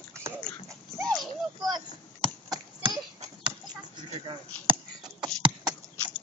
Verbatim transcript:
Sí, no puedo. Sí.